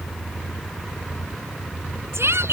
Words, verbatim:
Damn